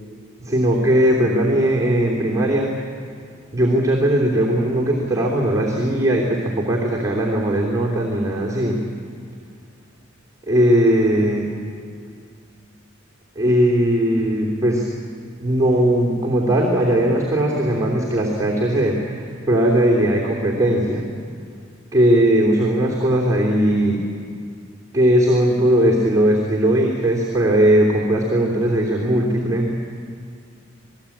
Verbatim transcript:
sino que, por ejemplo, a mí eh, en primaria, yo muchas veces, yo uno que su trabajo no lo hacía y pues tampoco era que sacara las mejores notas ni nada así. Eh, y pues no, como tal, allá había unas pruebas que se llaman las P H C, pruebas de habilidad y competencia, que son unas cosas ahí que son todo estilo, estilo ICFES, pre- con las preguntas de selección múltiple,